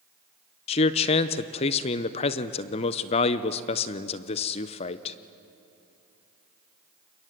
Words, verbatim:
Sheer chance had placed me in the presence of the most valuable specimens of this zoophyte.